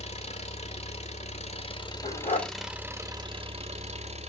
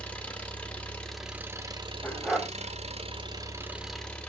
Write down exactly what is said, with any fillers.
(no speech)